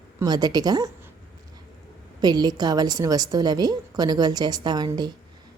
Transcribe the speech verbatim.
మొదటిగా పెళ్ళికి కావలసిన వస్తువులు అవి కొనుగోలు చేస్తామండి.